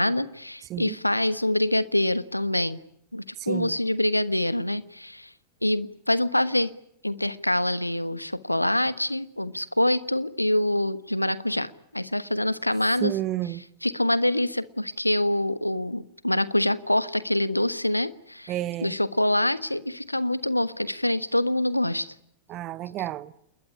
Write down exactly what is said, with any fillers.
E Sim. faz um brigadeiro também, tipo mousse Sim. de brigadeiro, né? E faz um pavê. Intercala ali o chocolate, o biscoito e o de maracujá. Aí você vai fazendo as camadas, Sim. fica uma delícia, porque o, o maracujá corta aquele doce, né? Do É. chocolate e fica muito bom, fica diferente, todo mundo gosta. Ah, legal.